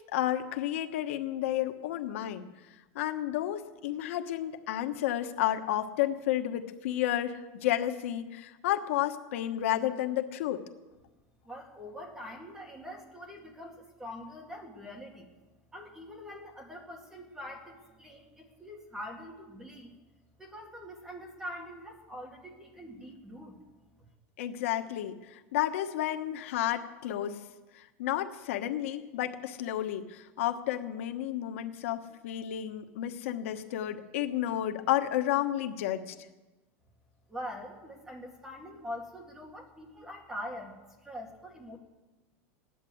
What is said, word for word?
are created in their own mind, and those imagined answers are often filled with fear, jealousy, or past pain rather than the truth. Well, over time, the inner story becomes stronger than reality. And even when the other person tries to explain, it feels harder to believe because the misunderstanding has already taken deep root. Exactly. That is when heart close. Not suddenly, but slowly, after many moments of feeling misunderstood, ignored, or wrongly judged. Well, misunderstanding also grow when people are tired, stressed, or emotional.